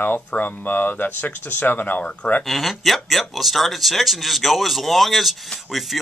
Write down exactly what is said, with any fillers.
now from uh, that six to seven hour, correct? Mm-hmm. Yep, yep. We'll start at six and just go as long as we feel